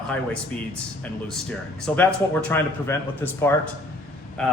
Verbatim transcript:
highway speeds and loose steering. So that's what we're trying to prevent with this part.